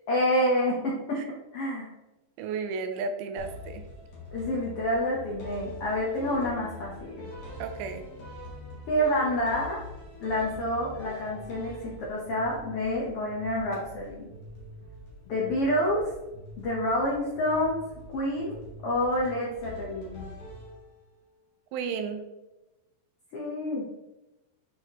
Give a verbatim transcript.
Eh, Muy bien, le atinaste. sí, literal la atiné. A ver, tengo una más fácil. Ok. ¿Qué banda lanzó la canción exitosa de Bohemian Rhapsody? ¿The Beatles, The Rolling Stones, Queen o Led Zeppelin? Queen. Sí.